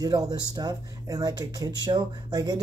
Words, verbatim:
did all this stuff and like a kid show, like it